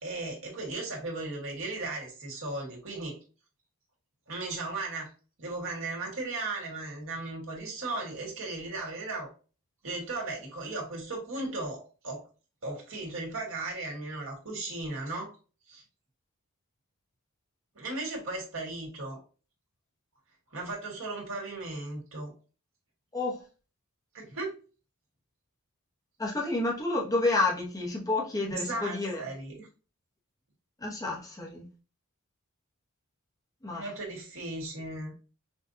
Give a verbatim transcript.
e, e quindi io sapevo di dovergli dare questi soldi, quindi mi diceva guarda devo prendere materiale, ma dammi un po' di soldi, e che glieli davo, glieli davo. Gli ho detto vabbè, dico io a questo punto ho, ho finito di pagare almeno la cucina, no? E invece poi è sparito, mi ha fatto solo un pavimento. Oh. Ascoltami, ma tu dove abiti? Si può chiedere, si può dire? Sassari. A Sassari. Ma molto difficile.